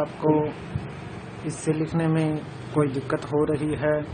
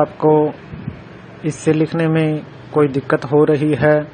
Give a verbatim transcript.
आपको इससे लिखने में कोई दिक्कत हो रही है